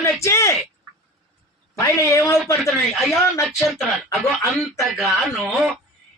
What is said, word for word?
వచ్చి పైన ఏమవుపడుతున్నాయి? అయ్యో నక్షత్రాలు. అగో అంతగాను